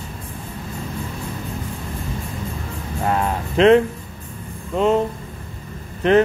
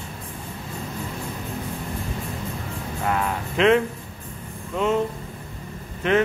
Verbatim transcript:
Nah, game, go.